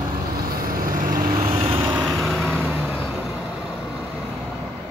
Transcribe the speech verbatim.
(no speech)